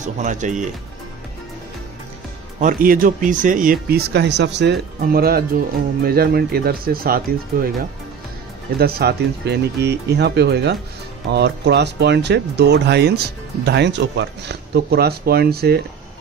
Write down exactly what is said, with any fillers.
होना चाहिए। और ये जो पीस है ये पीस का हिसाब से हमारा जो मेजरमेंट इधर से सात इंच पे होएगा, इधर सात इंच पे यानी कि यहाँ पे होएगा और क्रॉस पॉइंट से दो ढाई इंच ढाई इंच ऊपर। तो क्रॉस पॉइंट से